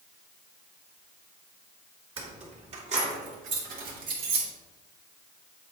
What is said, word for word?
(no speech)